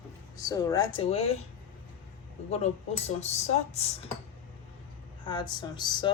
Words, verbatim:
So right away we're going to put some salt. Add some salt.